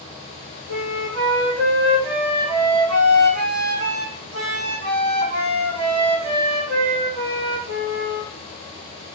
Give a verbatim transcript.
(no speech)